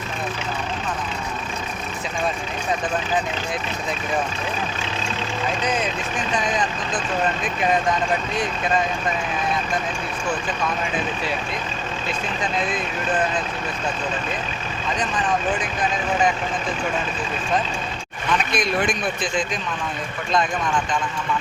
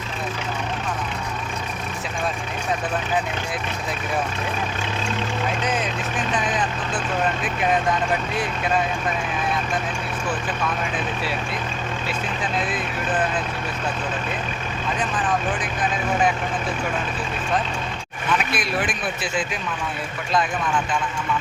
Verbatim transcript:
మన చిన్న బండిని, పెద్ద బండి అనేది అయితే ఇంటి దగ్గరే ఉంది. అయితే డిస్టెన్స్ అనేది ఎంత ఉందో చూడండి, కిరాయి దాన్ని బట్టి కిరాయి ఎంత ఎంత అనేది తీసుకోవచ్చు కామెంట్ అయితే చేయండి. డిస్టెన్స్ అనేది వీడియో అనేది చూపిస్తారు చూడండి. అదే మన లోడింగ్ అనేది కూడా ఎక్కడ నుంచో చూడండి చూపిస్తారు. మనకి లోడింగ్ వచ్చేసి అయితే మనం ఎప్పటిలాగే మన తెలంగాణ మన